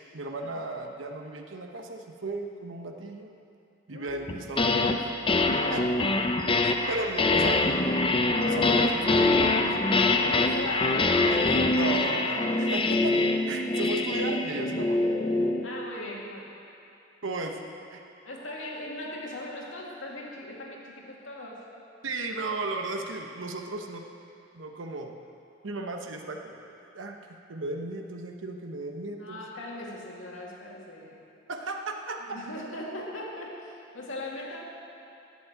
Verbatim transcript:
Mi hermana ya no vive aquí en la casa, se fue con un patillo, vive en Estados Unidos. Sí, no, la verdad es que nosotros no, no como. Mi mamá sí está como, ah, que, que me den nietos, ya quiero que me den nietos. No, cálmese, señora, espérese. O sea, la neta,